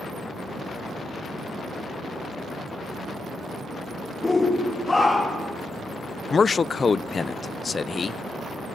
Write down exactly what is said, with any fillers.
"Commercial code pennant," said he.